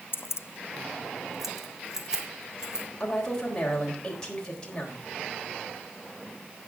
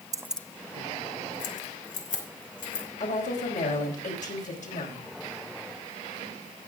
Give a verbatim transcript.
Arrival from Maryland, eighteen fifty-nine.